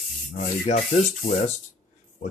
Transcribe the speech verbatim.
Now you got this twist.